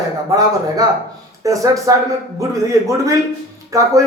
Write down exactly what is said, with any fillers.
रहेगा, बराबर रहेगा। एसेट साइड में गुड गुडविल का कोई